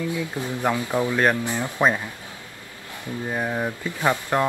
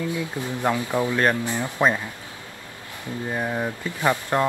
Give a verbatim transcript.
cái dòng cầu liền này nó khỏe thì thích hợp cho